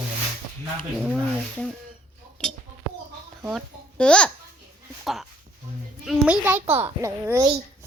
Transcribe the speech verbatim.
จังทอดเออเกาะไม่ได้เกาะเลย